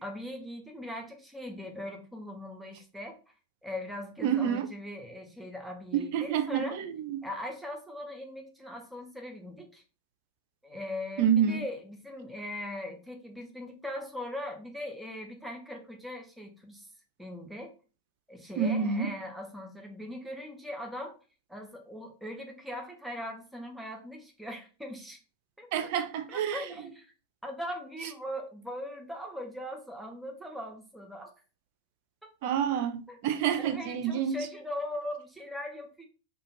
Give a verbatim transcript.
abiye giydim. Birazcık şeydi böyle pullu mullu işte. Ee, biraz Hı göz hı. alıcı bir e, şeydi abiyeydi. Sonra e, aşağı salona inmek için asansöre bindik. Hı Ee, bir hı. de bizim e, tek biz bindikten sonra bir de e, bir tane karı koca şey turist bindi e, Hı şeye hı. e, asansöre. Beni görünce adam az- o, öyle bir kıyafet herhalde sanırım hayatında hiç görmemiş. Adam bir ba- bağırdı ama Cansu anlatamam sana. Aa, Evet çok ilginç. şaşırdı o bir şeyler yapıyor.